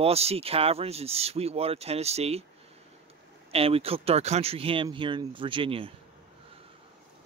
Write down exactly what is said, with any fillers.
Lost Sea Caverns in Sweetwater, Tennessee. And we cooked our country ham here in Virginia.